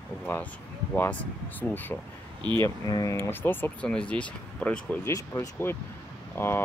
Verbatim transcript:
вас, вас слушаю. И что, собственно, здесь происходит? Здесь происходит